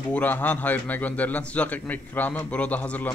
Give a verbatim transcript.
Buğrahan hayrına gönderilen sıcak ekmek ikramı burada hazırlanıyor.